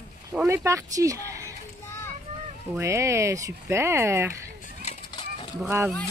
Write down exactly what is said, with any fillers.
On est parti. Ouais, super. Bravo.